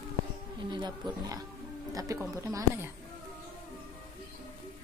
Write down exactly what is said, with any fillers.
Ini dapurnya, tapi kompornya mana ya?